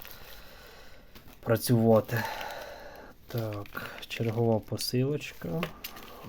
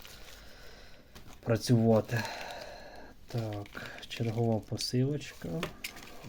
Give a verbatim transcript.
працювати. Так, чергова посилочка.